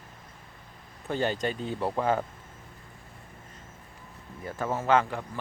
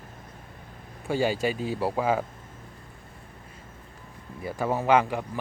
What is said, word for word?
พ่อใหญ่ใจดีบอกว่าเดี๋ยวถ้าว่างๆก็